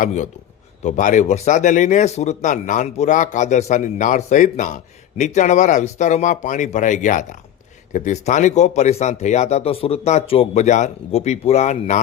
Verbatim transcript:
આવ્યું હતું. તો ભારે વરસાદને લઈને સુરતના નાનપુરા, કાદરસાની નાળ સહિતના નીચાણવાળા વિસ્તારોમાં પાણી ભરાઈ ગયા હતા. તેથી સ્થાનિકો પરેશાન થયા હતા. તો સુરતના ચોક બજાર, ગોપીપુરા,